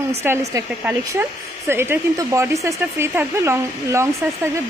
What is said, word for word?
Stylish একটা collection. So এটা কিন্তু বডি সাইজটা ফ্রি থাকবে, লং লং সাইজ থাকবে